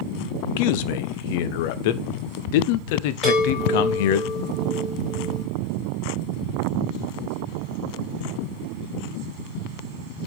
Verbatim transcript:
Excuse me, he interrupted. Didn't the detective come here?